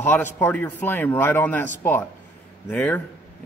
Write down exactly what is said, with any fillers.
hottest part of your flame right on that spot. There,